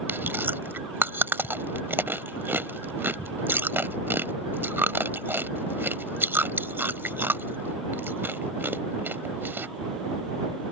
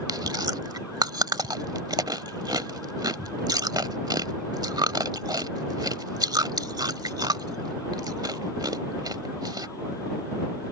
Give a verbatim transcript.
(no speech)